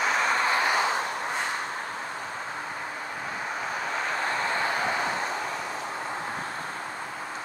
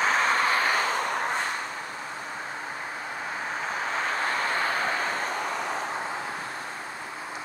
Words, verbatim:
(no speech)